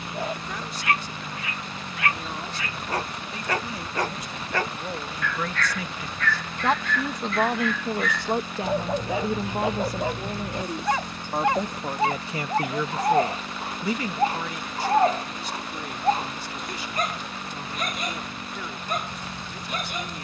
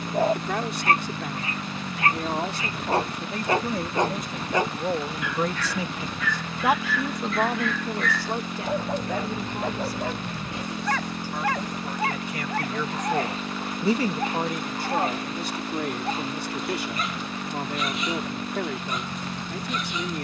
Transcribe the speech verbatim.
Rattlesnakes are bad. They are also powerful. They prey almost like a roll in great snake pits. That huge revolving pillar sloped down, embedded in marbles and swirling eddies. Our boat party had camped the year before, leaving the party in charge of Mister Brave and Mister Bishop while they unfurled the ferry boat. Antiques Union